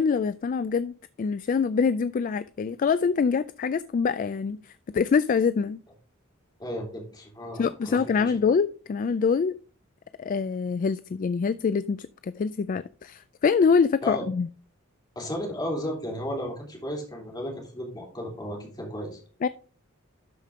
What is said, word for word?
لو يقتنعوا بجد ان مش لازم ربنا يديهم كل حاجه، يعني خلاص انت نجحت في حاجه اسكت بقى يعني، ما تقفناش في عزتنا. ايوه بجد بس هو سبحان بس هو كان عامل الله. دور كان عامل دور هيلثي، يعني هيلثي ريليشن شيب، كانت هيلثي فعلا. كفايه ان هو اللي فاكره اه، عقلنا. اصل هو اه بالظبط، يعني هو لو ما كانش كويس كان غالبا كانت فضلت مؤقتة، فهو اكيد كان كويس.